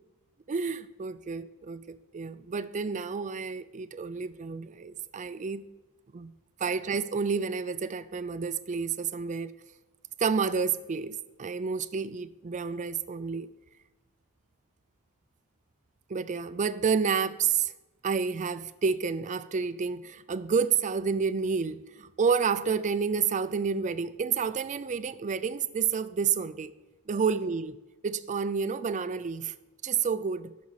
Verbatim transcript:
Okay, okay, yeah. But then now I eat only brown rice. I eat white rice only when I visit at my mother's place or somewhere, some other's place. I mostly eat brown rice only. But yeah, but the naps I have taken after eating a good South Indian meal or after attending a South Indian wedding. In South Indian wedding weddings, they serve this only, the whole meal, which on, you know, banana leaf, which is so good.